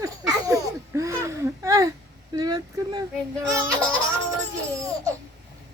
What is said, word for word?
Ah, liwat ko na.